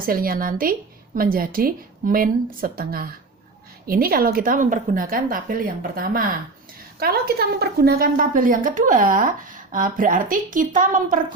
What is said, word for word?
hasilnya nanti menjadi min setengah. Ini kalau kita mempergunakan tabel yang pertama. Kalau kita mempergunakan tabel yang kedua, berarti kita mempergunakan